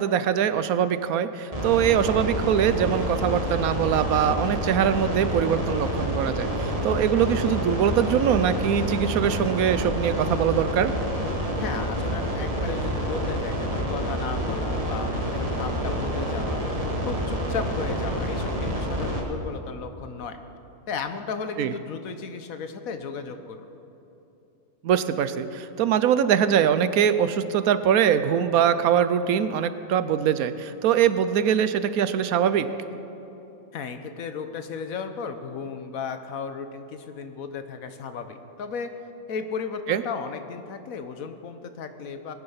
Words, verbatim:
দেখা যায় অস্বাভাবিক হয়। তো এই অস্বাভাবিক হলে যেমন কথাবার্তা না বলা বা অনেক চেহারার মধ্যে পরিবর্তন লক্ষণ করা যায়। তো এগুলো কি শুধু দুর্বলতার জন্য নাকি চিকিৎসকের সঙ্গে এসব নিয়ে কথা বলা দরকার? হ্যাঁ, আচরণ একবারে যদি বদলে যায়, যেমন কথা না বলা বা মুখের ভাবটা বদলে যাওয়া, খুব চুপচাপ হয়ে যাওয়া, এসব কিন্তু সাধারণত দুর্বলতার লক্ষণ নয়। তাই এমনটা হলে জি। কিন্তু দ্রুতই চিকিৎসকের সাথে যোগাযোগ করুন। বুঝতে পারছি। তো মাঝে মধ্যে দেখা যায় অনেকে অসুস্থতার পরে ঘুম বা খাওয়ার রুটিন অনেকটা বদলে যায়। তো এই বদলে গেলে সেটা কি আসলে স্বাভাবিক? হ্যাঁ, এক্ষেত্রে রোগটা সেরে যাওয়ার পর ঘুম বা খাওয়ার রুটিন কিছুদিন বদলে থাকা স্বাভাবিক। তবে এই ওকে। পরিবর্তনটা অনেকদিন থাকলে, ওজন কমতে থাকলে বা